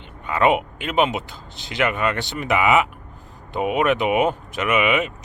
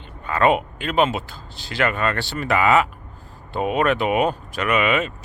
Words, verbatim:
바로 일 번부터 시작하겠습니다. 또 올해도 저를